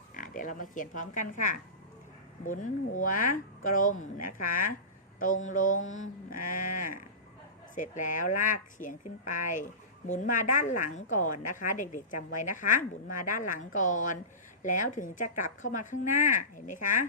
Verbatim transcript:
เดี๋ยวเรามาเขียนพร้อมกันค่ะหมุนหัวกลมนะคะตรงลงมาเสร็จแล้วลากเฉียงขึ้นไปหมุนมาด้านหลังก่อนนะคะเด็กๆจำไว้นะคะหมุนมาด้านหลังก่อนแล้วถึงจะกลับเข้ามาข้างหน้าเห็นไหมคะ